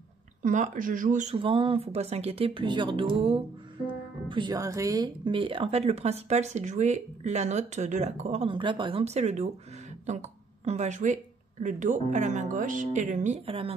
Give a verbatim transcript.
Moi, je joue souvent, faut pas s'inquiéter, plusieurs Do, plusieurs Ré, mais en fait le principal c'est de jouer la note de l'accord. Donc là par exemple c'est le Do, donc on va jouer le Do à la main gauche et le Mi à la main